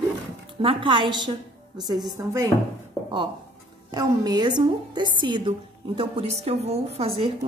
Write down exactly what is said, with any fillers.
na caixa. Vocês estão vendo? Ó, é o mesmo tecido. Então, por isso que eu vou fazer com